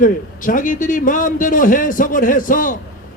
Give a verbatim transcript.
자기들이 마음대로 해석을 해서